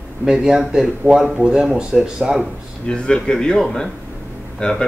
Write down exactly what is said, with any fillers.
mediante el cual podemos ser salvos. Y ese es el que dio, man.